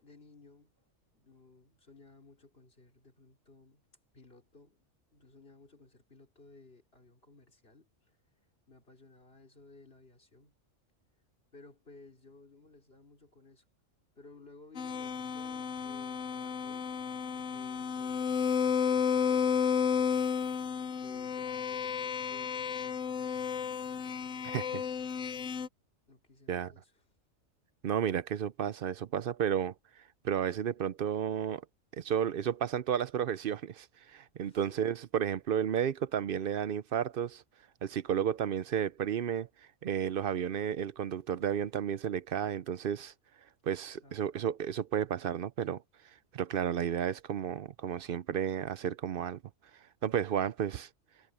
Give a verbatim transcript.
de niño yo soñaba mucho con ser de pronto piloto. Yo soñaba mucho con ser piloto de avión comercial. Me apasionaba eso de la aviación. Pero pues yo me molestaba mucho con eso. Pero luego vi no quise hacer Ya. eso. No, mira que eso pasa, eso pasa, pero, pero a veces de pronto eso, eso pasa en todas las profesiones. Entonces, por ejemplo, el médico también le dan infartos, al psicólogo también se deprime, eh, los aviones, el conductor de avión también se le cae. Entonces, pues eso, Claro. eso, eso puede pasar, ¿no? Pero, pero claro, la idea es como, como siempre hacer como algo. No, pues Juan, pues.